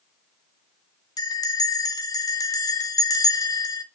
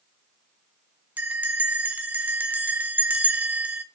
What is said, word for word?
(no speech)